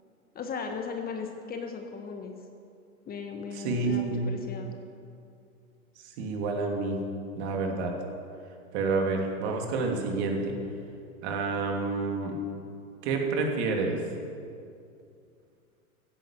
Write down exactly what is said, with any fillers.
O sea, los animales que no son comunes. Me, me, me da mucha Sí, curiosidad. sí, igual a mí, la verdad. Pero a ver, vamos con el siguiente. Am, ¿qué prefieres?